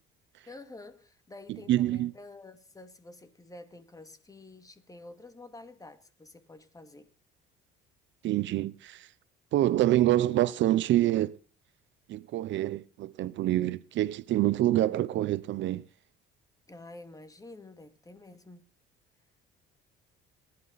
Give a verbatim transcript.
Aham. Daí E, tem também e- dança, se você quiser, tem CrossFit, tem outras modalidades que você pode fazer. entendi. Pô, eu também gosto bastante de correr no tempo livre, porque aqui tem muito lugar para correr também. Ah, imagino, deve ter mesmo.